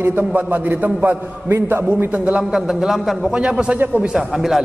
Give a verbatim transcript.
di tempat, mati di tempat, minta bumi tenggelamkan, tenggelamkan, pokoknya apa saja kau bisa ambil alih.